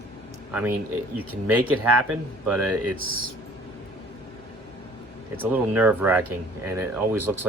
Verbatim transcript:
I mean, it, you can make it happen, but uh, it's it's a little nerve-wracking, and it always looks like